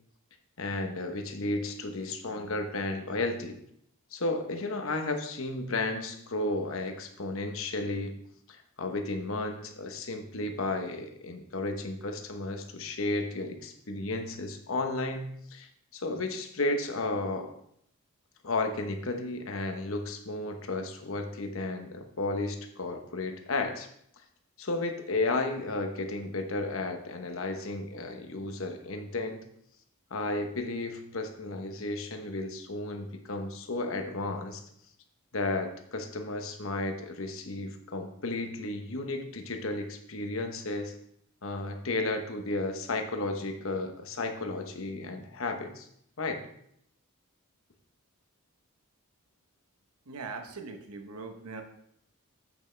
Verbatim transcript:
and uh, which leads to the stronger brand loyalty. So, you know, I have seen brands grow uh, exponentially uh, within months uh, simply by encouraging customers to share their experiences online. So, which spreads uh, organically and looks more trustworthy than uh, polished corporate ads. So, with A I uh, getting better at analyzing uh, user intent, I believe personalization will soon become so advanced that customers might receive completely unique digital experiences uh, tailored to their psychological psychology and habits. Right? Yeah, absolutely, bro.